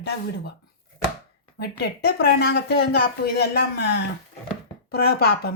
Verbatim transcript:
விடுவோம். விட்டுட்டு அப்புறம் நாங்கள் தேங்காய் பூ இதெல்லாம் பிறகு பார்ப்போம்.